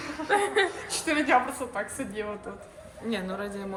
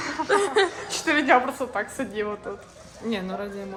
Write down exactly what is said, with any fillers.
Чотири дня просто так сидів тут. Ні, ну раді